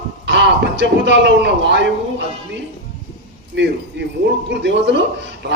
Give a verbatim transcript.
ఆ పంచభూతాల్లో ఉన్న వాయువు, అగ్ని, నీరు, ఈ మూడుగురు దేవతలు